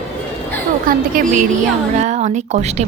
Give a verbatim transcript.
তো ওখান থেকে বেরিয়ে আমরা অনেক কষ্টে